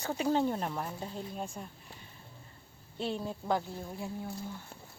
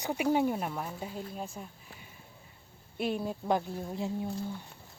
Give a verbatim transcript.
So tingnan nyo naman, dahil nga sa init, bagyo, yan yung